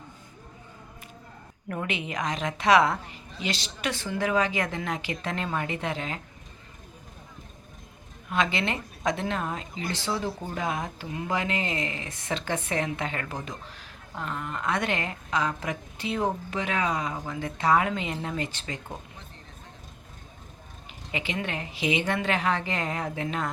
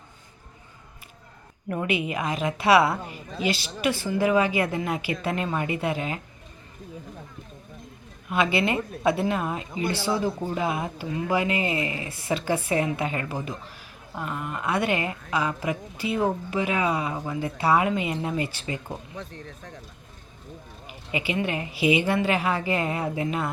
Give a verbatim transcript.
ನೋಡಿ ಆ ರಥ ಎಷ್ಟು ಸುಂದರವಾಗಿ ಅದನ್ನು ಕೆತ್ತನೆ ಮಾಡಿದ್ದಾರೆ. ಹಾಗೆಯೇ ಅದನ್ನು ಇಳಿಸೋದು ಕೂಡ ತುಂಬಾ ಸರ್ಕಸ್ಸೆ ಅಂತ ಹೇಳ್ಬೋದು. ಆದರೆ ಆ ಪ್ರತಿಯೊಬ್ಬರ ಒಂದು ತಾಳ್ಮೆಯನ್ನು ಮೆಚ್ಚಬೇಕು. ಏಕೆಂದರೆ ಹೇಗಂದರೆ ಹಾಗೆ ಅದನ್ನು